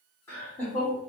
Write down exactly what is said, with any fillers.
I hope